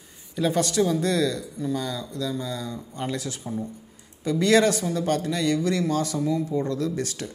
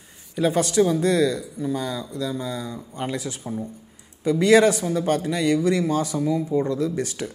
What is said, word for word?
இதில் ஃபஸ்ட்டு வந்து நம்ம இதை நம்ம அனலைசிஸ் பண்ணுவோம். இப்போ பிஆர்எஸ் வந்து பார்த்திங்கன்னா எவ்ரி மாதமும் போடுறது பெஸ்ட்டு.